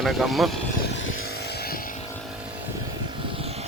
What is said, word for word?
ਕੰਮ